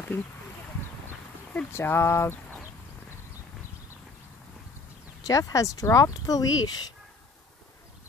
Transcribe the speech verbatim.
Good job. Jeff has dropped the leash.